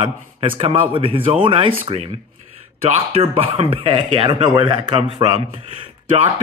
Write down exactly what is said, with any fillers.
has come out with his own ice cream, Doctor Bombay. I don't know where that comes from. Doctor